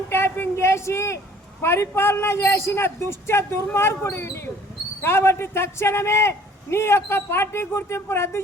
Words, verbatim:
Tapping చేసి పరిపాలన చేసిన దుష్ట దుర్మార్గుడివి నీవు. కాబట్టి తక్షణమే నీ యొక్క పార్టీ గుర్తింపు రద్దు